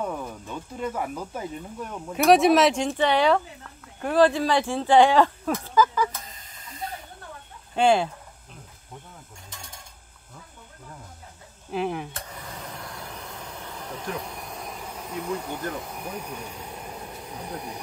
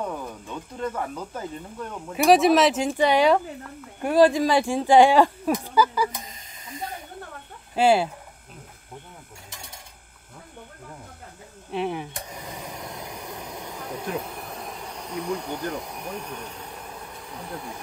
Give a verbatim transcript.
어, 넣더라도 안 넣었다 이러는 거예요. 뭐 그 거짓말 진짜예요? 넣네, 넣네. 그 거짓말 진짜예요? 감자가 이건 나왔어? 예. 보장할 거 어? 보장할 예. 어, 들어. 이 물 그대로. 물 그대로. 감자도